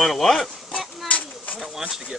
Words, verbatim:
On a what? Get muddy. I don't want you to get